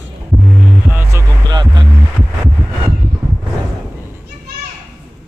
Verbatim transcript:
Ah, sou comprata.